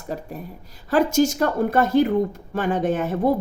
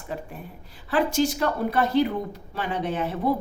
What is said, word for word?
करते हैं। हर चीज़ का उनका ही रूप माना गया है, वो